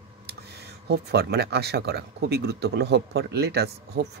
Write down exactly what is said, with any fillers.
Hope for মানে আশা করা, খুবই গুরুত্বপূর্ণ। Hope for, let us hope